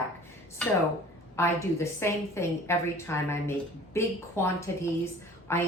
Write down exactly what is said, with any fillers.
So I do the same thing every time I make big quantities. I